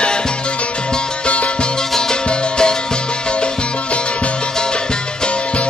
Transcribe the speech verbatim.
(no speech)